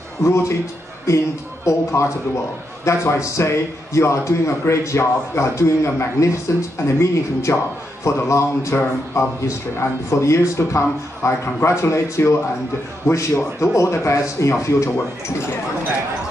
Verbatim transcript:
rooted in all parts of the world. That's why I say you are doing a great job, you are doing a magnificent and a meaningful job for the long term of history. And for the years to come, I congratulate you and wish you all the best in your future work. Thank you.